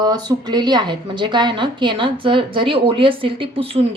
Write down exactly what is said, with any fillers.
सुकलेली आहेत. म्हणजे काय आहे ना की ना जर जरी ओली असतील ती पुसून